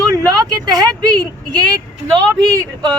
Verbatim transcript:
तो लॉ के तहत भी ये लॉ भी